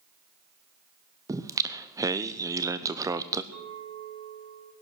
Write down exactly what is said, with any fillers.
Hej, jag gillar inte att prata.